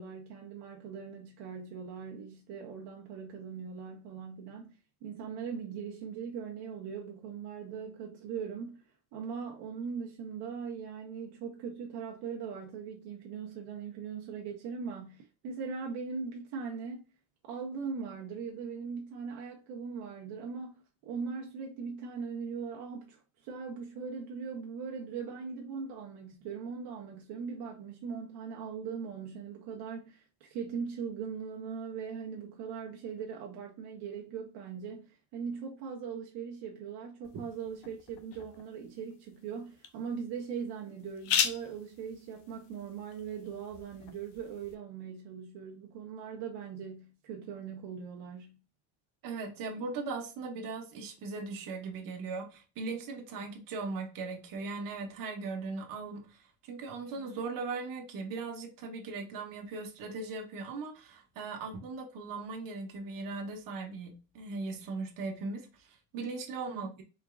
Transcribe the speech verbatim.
kendi markalarını çıkartıyorlar, işte oradan para kazanıyorlar falan filan. İnsanlara bir girişimcilik örneği oluyor. Bu konularda katılıyorum. Ama onun dışında yani çok kötü tarafları da var. Tabii ki influencer'dan influencer'a geçer ama mesela benim bir tane aldığım vardır ya da benim bir tane ayakkabım vardır ama onlar sürekli bir tane öneriyorlar. Aa bu çok güzel, bu şöyle duruyor, bu böyle duruyor. Ben gidip onu da almak istiyorum, onu da almak istiyorum. Bir bakmışım on tane aldığım olmuş. Hani bu kadar tüketim çılgınlığına ve hani bu kadar bir şeyleri abartmaya gerek yok bence. Hani çok fazla alışveriş yapıyorlar. Çok fazla alışveriş yapınca onlara içerik çıkıyor. Ama biz de şey zannediyoruz. Bu kadar alışveriş yapmak normal ve doğal zannediyoruz ve öyle olmaya çalışıyoruz. Bu konularda bence kötü örnek oluyorlar. Evet ya burada da aslında biraz iş bize düşüyor gibi geliyor. Bilinçli bir takipçi olmak gerekiyor. Yani evet her gördüğünü al. Çünkü onu sana zorla vermiyor ki. Birazcık tabii ki reklam yapıyor, strateji yapıyor ama e, aklında kullanman gerekiyor. Bir irade sahibiyiz sonuçta hepimiz. Bilinçli olmalı,